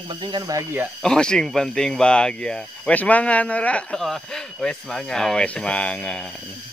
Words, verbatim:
Yang penting kan bahagia. Oh, sing penting bahagia. Wes mangan ora? Oh, wes mangan. Oh, wes mangan.